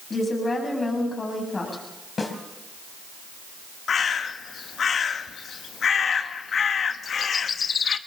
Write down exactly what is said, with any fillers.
It is a rather melancholy thought.